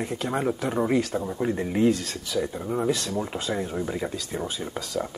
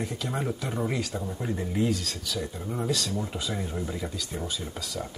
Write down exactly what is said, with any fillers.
che chiamarlo terrorista come quelli dell'ISIS eccetera non avesse molto senso, i brigatisti rossi del passato.